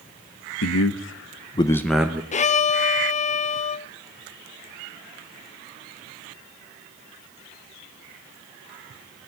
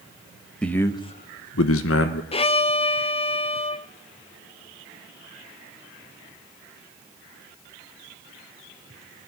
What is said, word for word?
The youth with his manhood.